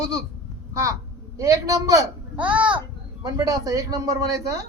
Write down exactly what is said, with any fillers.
हा एक नंबर म्हण बेटा असं एक नंबर म्हणायचं.